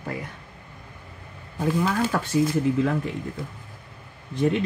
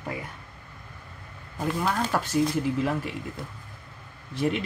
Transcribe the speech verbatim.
apa ya, paling mantap sih bisa dibilang kayak gitu. Jadi